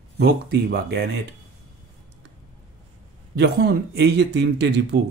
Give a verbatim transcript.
ভক্তি বা জ্ঞানের। যখন এই যে তিনটে রিপু